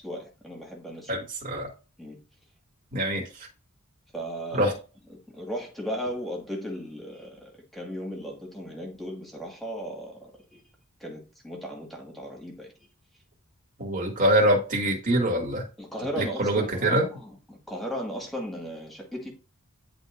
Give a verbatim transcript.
شوية، أنا بحب أنا أسوق. بس آه، مم. جميل. رحت. فرحت بقى وقضيت ال- الكام يوم اللي قضيتهم هناك دول بصراحة، كانت متعة متعة متعة رهيبة يعني. والقاهرة بتيجي كتير ولا القاهرة ليك أنا خروجات أصلا كتيرة؟ آه القاهرة أنا أصلا أنا شقتي